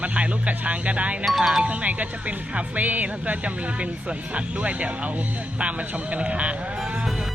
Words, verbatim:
มาถ่ายรูปกับช้างก็ได้นะคะข้างในก็จะเป็นคาเฟ่แล้วก็จะมีเป็นสวนสัตว์ด้วยเดี๋ยวเราตามมาชมกันค่ะ